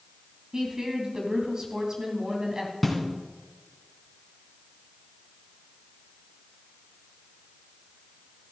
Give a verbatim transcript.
He feared the brutal sportsman more than ever.